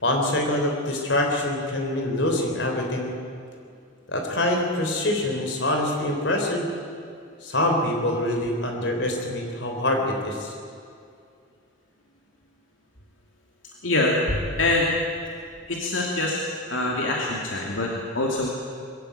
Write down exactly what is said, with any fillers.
One second of distraction can mean losing everything. That kind of precision is honestly impressive. Some people really underestimate how hard it is. Yeah, and it's not just uh, reaction time, but also